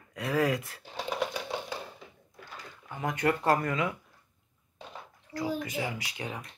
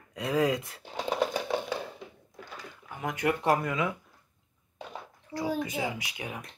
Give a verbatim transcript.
Evet. Ama çöp kamyonu çok güzelmiş Kerem.